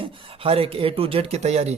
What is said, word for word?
हर एक ए to Z की तैयारी